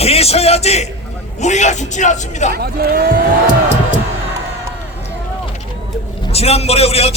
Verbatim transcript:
계셔야지 우리가 죽지 않습니다. 지난번에 우리가